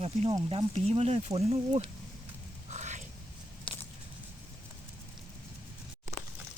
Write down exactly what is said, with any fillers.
พี่น้องดำปีมาเลยฝนโอ้